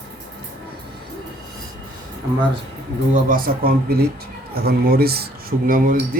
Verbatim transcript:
আমার ডুয়া বাসা কমপ্লিট। এখন মরিচ, শুকনো মরিচ দিয়ে